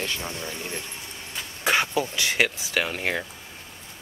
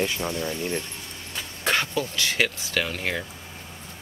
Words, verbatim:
on there I needed. Couple chips down here.